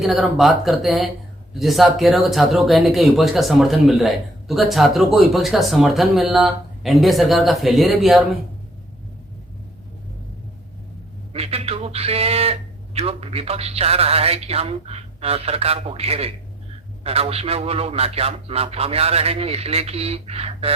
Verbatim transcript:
लेकिन अगर हम बात करते हैं जैसा आप कह रहे हो कि छात्रों को कहीं ना कहीं विपक्ष का समर्थन मिल रहा है, तो क्या छात्रों को विपक्ष का समर्थन मिलना एनडीए सरकार का फेलियर है बिहार में? निश्चित रूप से जो विपक्ष चाह रहा है कि हम सरकार को घेरे, उसमें वो लोग नाकाम नाकामयाब रहेंगे, इसलिए कि